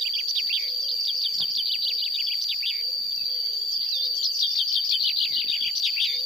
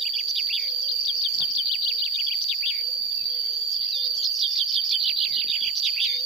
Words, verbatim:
(no speech)